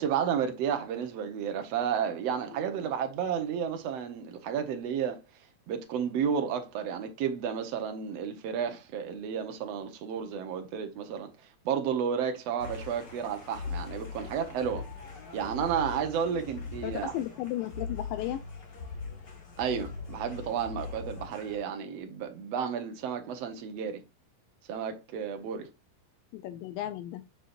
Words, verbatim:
بعدم ارتياح بنسبة كبيرة. ف يعني الحاجات اللي بحبها اللي هي مثلا الحاجات اللي هي بتكون بيور اكتر، يعني الكبدة مثلا، الفراخ اللي هي مثلا الصدور زي ما قلت لك مثلا، برضه اللي وراك سواء شوية كتير على الفحم، يعني بتكون حاجات حلوة. يعني انا عايز اقول لك انت. طب انت اصلا بتحب المأكولات البحرية؟ ايوه بحب طبعا المأكولات البحرية، يعني ب... بعمل سمك مثلا سنجاري، سمك آه، بوري. ده ده جامد ده.